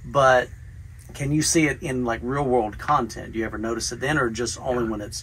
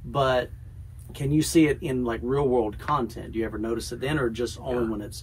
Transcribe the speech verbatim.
but can you see it in like real world content? Do you ever notice it then, or just only yeah. when it's